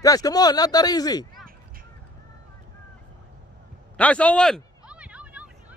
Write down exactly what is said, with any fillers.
Guys, come on, not that easy. Nice, Owen.